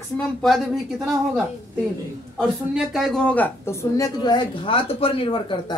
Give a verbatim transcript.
Maximum पद भी कितना होगा तीन, और शून्य कै गो होगा, तो शून्य जो है घात पर निर्भर करता है।